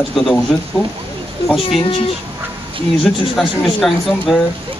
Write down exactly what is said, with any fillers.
go do użytku, poświęcić i życzyć naszym mieszkańcom, by